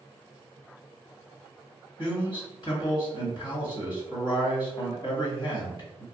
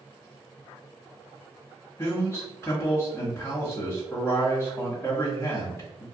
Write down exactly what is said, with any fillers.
Buildings, temples, and palaces arise on every hand.